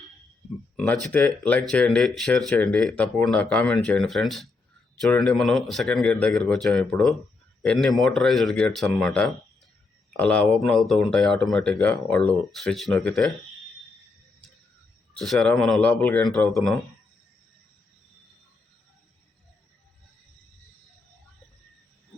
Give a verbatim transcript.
నచ్చితే లైక్ చేయండి, షేర్ చేయండి, తప్పకుండా కామెంట్ చేయండి ఫ్రెండ్స్. చూడండి, మనం సెకండ్ గేట్ దగ్గరికి వచ్చాము. ఇప్పుడు ఎన్ని మోటరైజ్డ్ గేట్స్ అన్నమాట. అలా ఓపెన్ అవుతూ ఉంటాయి ఆటోమేటిక్గా వాళ్ళు స్విచ్ నొక్కితే. చూసారా, మనం లోపలికి ఎంటర్ అవుతున్నాం.